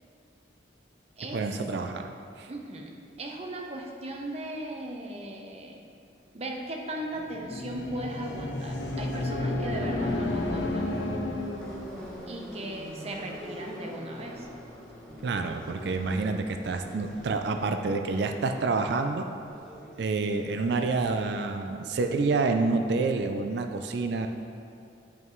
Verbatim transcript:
que pueden ser Es, trabajar. ujú, es una cuestión de ver qué tanta tensión puedes aguantar. Hay personas que de verdad no lo aguantan y que se retiran de una vez. Claro, porque imagínate que estás, tra- aparte de que ya estás trabajando eh, en un área seria, en un hotel, en una cocina,